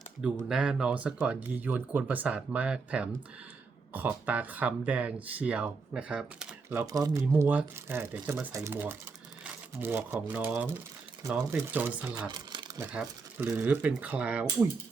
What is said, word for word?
ดูหน้าน้องซะก่อนยียวนกวนประสาทมากแถมขอบตาค้ำแดงเชียวนะครับแล้วก็มีหมวกอ่าเดี๋ยวจะมาใส่หมวกหมวกของน้องน้องเป็นโจรสลัดนะครับหรือเป็นคลาวอุ้ย